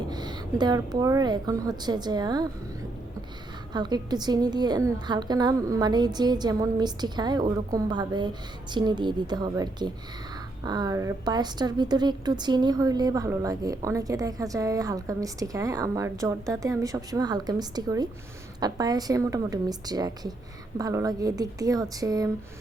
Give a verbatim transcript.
দেওয়ার পর এখন হচ্ছে যে হালকা একটু চিনি দিয়ে, হালকা না মানে যে যেমন মিষ্টি খায় ওরকমভাবে চিনি দিয়ে দিতে হবে আর কি। আর পায়েসটার ভিতরে একটু চিনি হইলে ভালো লাগে, অনেকে দেখা যায় হালকা মিষ্টি খায়। আমার জর্দাতে আমি সবসময় হালকা মিষ্টি করি আর পায়েসে মোটামুটি মিষ্টি রাখি, ভালো লাগে। এদিক দিয়ে হচ্ছে